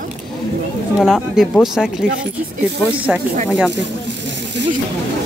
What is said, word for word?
Voilà, des beaux sacs les filles, des beaux sacs, regardez.